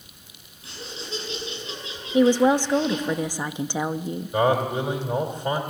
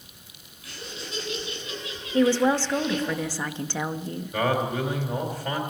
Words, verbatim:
He was well scolded for this, I can tell you. God willing, I'll find